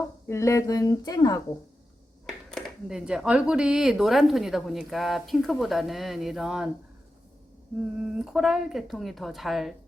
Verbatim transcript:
릴렉은 쨍하고. 근데 이제 얼굴이 노란 톤이다 보니까 핑크보다는 이런 음, 코랄 계통이 더 잘